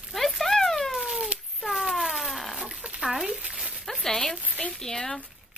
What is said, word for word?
What's that? Okay. That's nice. Thank you.